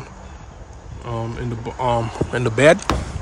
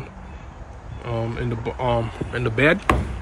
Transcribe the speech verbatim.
um, in the um, in the bed.